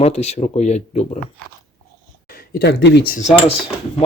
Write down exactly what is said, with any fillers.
матись рукоять добре. І так, дивіться, зараз